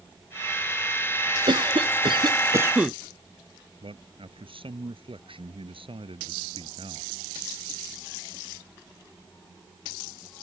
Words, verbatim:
But after some reflection, he decided to speak out.